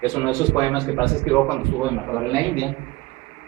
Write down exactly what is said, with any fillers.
Es uno de esos poemas que Paz escribió cuando estuvo de embajador en la India.